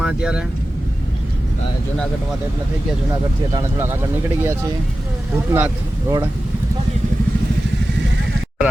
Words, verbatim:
અત્યારે જુનાગઢમાં તો એટલે થઈ ગયા. જુનાગઢથી તાણે થોડાક આગળ નીકળી ગયા છે ભૂતનાથ રોડ.